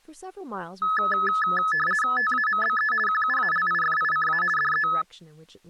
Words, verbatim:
For several miles before they reached Milton, they saw a deep lead-colored cloud hanging over the horizon in the direction in which it